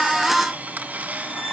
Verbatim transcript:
(no speech)